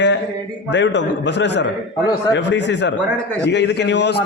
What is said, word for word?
ದಯವಿಟ್ಟು Basavaraj sir, F D C sir, ಈಗ ಇದಕ್ಕೆ ನೀವು